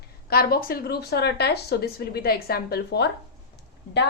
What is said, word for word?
Carboxyl groups are attached, so this will be the example for